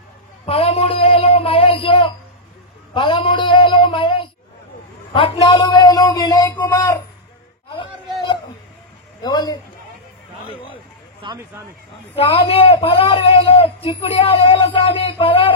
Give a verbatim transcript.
పదమూడు వేలు మహేష్, పదమూడు వేలు మహేష్, పద్నాలుగు వేలు వినయ్ కుమార్, పదహారు వేలు ఎవరి స్వామి పదహారు వేలు, చిక్కుడియాల స్వామి పదహారు